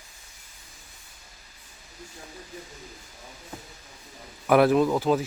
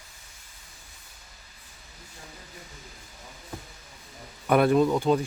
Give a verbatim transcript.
Aracımız otomatik